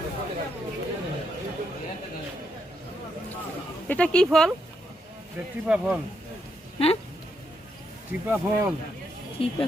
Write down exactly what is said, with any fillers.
এটা কি ফল? টিপা ফল। হ্যাঁ, টিপা ফল।